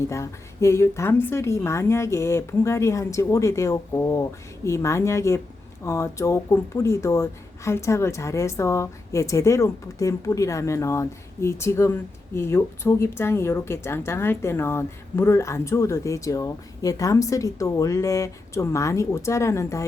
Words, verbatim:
예, 담설이 만약에 분갈이 한지 오래되었고 이 만약에 어, 조금 뿌리도 할착을 잘해서 예, 제대로 된 뿌리라면은 이 지금 이 요, 속입장이 이렇게 짱짱할 때는 물을 안 주어도 되죠. 예, 담설이 또 원래 좀 많이 옷 자라는 타입